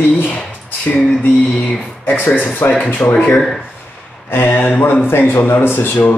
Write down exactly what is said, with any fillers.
To the X-Racer flight controller here, and one of the things you'll notice is you'll